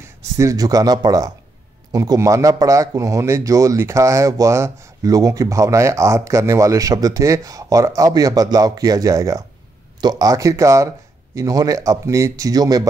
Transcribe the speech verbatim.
सिर झुकाना पड़ा। उनको मानना पड़ा कि उन्होंने जो लिखा है वह लोगों की भावनाएं आहत करने वाले शब्द थे और अब यह बदलाव किया जाएगा। तो आखिरकार इन्होंने अपनी चीज़ों में